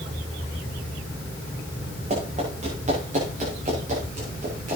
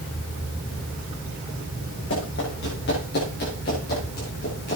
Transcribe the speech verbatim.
(no speech)